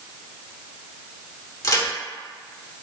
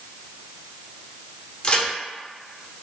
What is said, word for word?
(no speech)